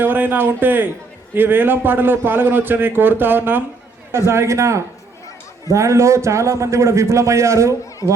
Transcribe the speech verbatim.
ఎవరైనా ఉంటే ఈ వేలం పాటలో పాల్గొనవచ్చని కోరుతా ఉన్నాం. సాగిన దానిలో చాలా మంది కూడా విఫలమయ్యారు.